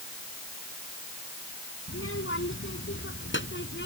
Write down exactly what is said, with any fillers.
Now one we can see